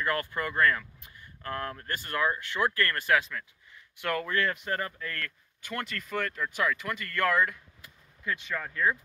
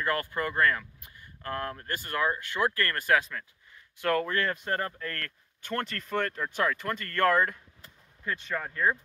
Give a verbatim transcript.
golf program. Um, this is our short game assessment. So we have set up a twenty foot, or sorry, twenty yard pitch shot here.